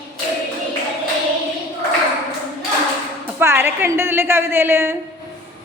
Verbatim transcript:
അപ്പൊ ആരൊക്കെ ഉണ്ട് ഇതില് കവിതയില്?